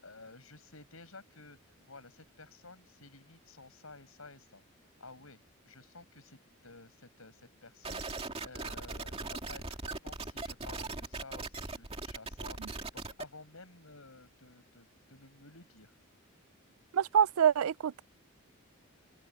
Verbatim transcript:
Euh, je sais déjà que voilà, cette personne, ses limites sont ça et ça et ça. Ah ouais, je sens que cette, euh, cette, euh, cette personne euh, va être sensible par rapport à ça, ou je touche à ça. Donc avant même euh, de, de, de me, me le dire. Moi, je pense, euh, écoute,